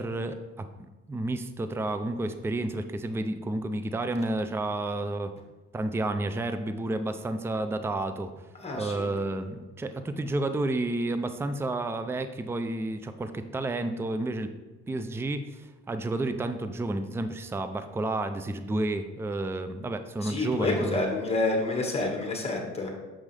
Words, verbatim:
misto tra comunque esperienze, perché se vedi comunque Mkhitaryan ha tanti anni, Acerbi pure abbastanza datato, Ah, sì. eh, cioè, a tutti i giocatori abbastanza vecchi, poi c'ha qualche talento, invece il P S G ha giocatori tanto giovani, ad esempio ci sta Barcola, Desir Doué, eh, vabbè sono Sì, giovani, due cos'è? duemilasei duemilasette?